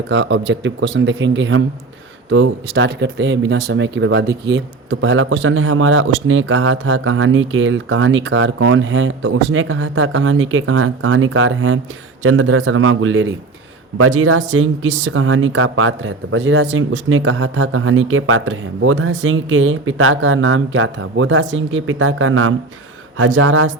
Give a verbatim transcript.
का objective question देखेंगे हम। तो स्टार्ट करते हैं बिना समय की बर्बादी किए। तो पहला क्वेश्चन है हमारा, उसने कहा था कहानी के कहानीकार कौन है। तो उसने कहा था कहानी के कहानीकार हैं चंद्रधर शर्मा गुलेरी। वजीराज सिंह किस कहानी का पात्र है। तो वजीराज सिंह उसने कहा था कहानी के पात्र हैं। बोधा सिंह के पिता का नाम क्या था। बोधा सिंह के पिता का नाम हजारा